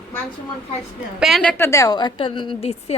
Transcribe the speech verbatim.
মাংস মন খাইস না প্যান্ট একটা দাও একটা দিচ্ছি